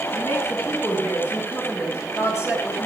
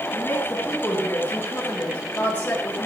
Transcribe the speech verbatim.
You make the people here, if you come here, God said